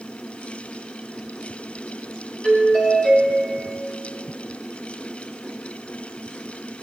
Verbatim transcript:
(no speech)